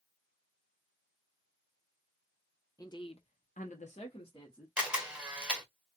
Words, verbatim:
Indeed, under the circumstances.